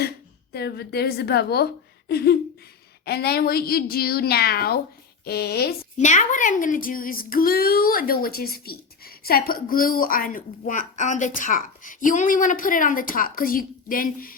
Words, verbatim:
there, there's a bubble. And then what you do now is, now what I'm going to do is glue the witch's feet. So I put glue on one, on the top. You only want to put it on the top because you then